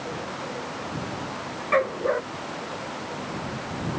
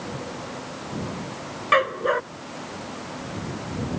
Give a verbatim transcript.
(no speech)